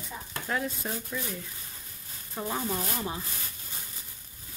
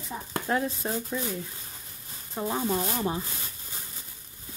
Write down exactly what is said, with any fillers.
That is so pretty. It's a llama llama.